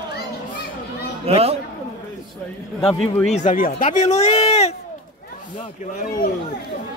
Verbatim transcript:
Não? Davi Luiz ali, ó. Davi Luiz! Não, aquilo lá é o...